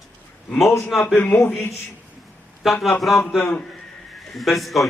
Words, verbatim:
Można by mówić tak naprawdę bez końca.